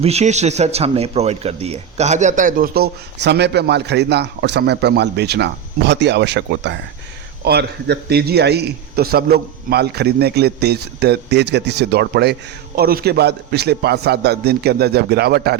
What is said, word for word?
विशेष research हमने provide कर दी है। कहा जाता है दोस्तों, समय पे माल खरीदना और समय पे माल बेचना बहुत ही आवश्यक होता है। और जब तेज़ी आई तो सब लोग माल खरीदने के लिए तेज तेज़ गति से दौड़ पड़े और उसके बाद पिछले पाँच सात दस दिन के अंदर जब गिरावट आ